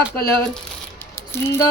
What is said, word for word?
colour सुंदर